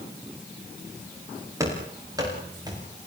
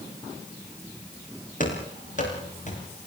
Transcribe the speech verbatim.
(no speech)